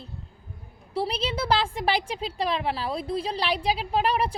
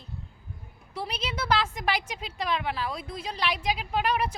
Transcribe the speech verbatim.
তুমি কিন্তু বাসে বাইচে ফিরতে পারবে না। ওই দুইজন লাইফ জ্যাকেট পরে ওরা